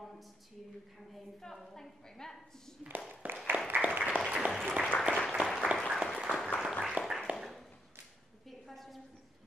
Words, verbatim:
want to campaign for. Oh, thank you very much. Repeat the question.